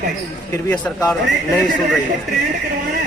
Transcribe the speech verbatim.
फिर भी ये सरकार नहीं सुन रही है।